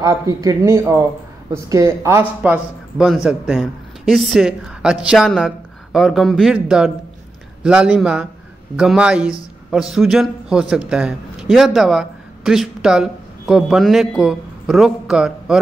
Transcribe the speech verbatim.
आपकी किडनी और उसके आसपास बन सकते हैं। इससे अचानक और गंभीर दर्द, लालिमा, गमाइश और सूजन हो सकता है। यह दवा क्रिस्टल को बनने को रोककर और